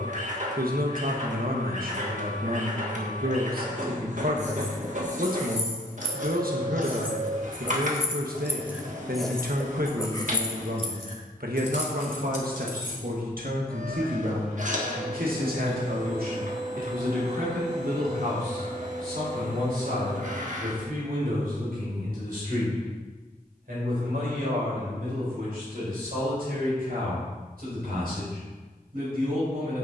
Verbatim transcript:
There's no talking on that show like Monica and the girls taking part in it. What's more, girls have heard about it the very first day. Then he turned quickly and began to run. But he had not run five steps before he turned completely round and kissed his hand to Alyosha. It was a decrepit little house, sunk on one side, with three windows looking into the street, and with a muddy yard in the middle of which stood a solitary cow. To the passage lived the old woman